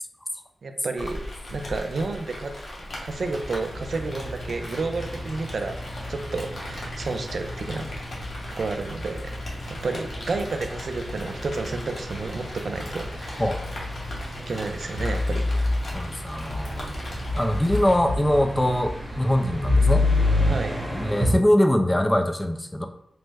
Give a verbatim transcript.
やっぱり、なんか日本でか稼ぐと稼ぐ分だけグローバル的に見たらちょっと損しちゃう的なところがあるので、やっぱり外貨で稼ぐっていうのも一つの選択肢に持っとかないといけないですよね、やっぱり。そうです。あの義理の妹、日本人なんですね。はい。でセブンイレブンでアルバイトしてるんですけど、